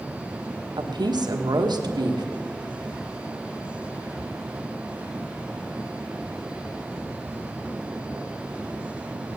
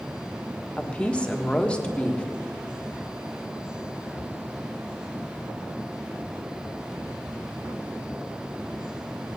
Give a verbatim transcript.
A piece of roast beef.